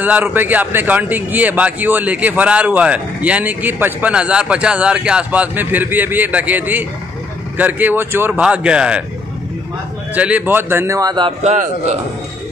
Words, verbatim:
हजार रुपए की आपने काउंटिंग की है, बाकी वो लेके फरार हुआ है। यानी कि पचपन हजार पचास हजार के आसपास में फिर भी अभी डकैती करके वो चोर भाग गया है। चलिए बहुत धन्यवाद आपका।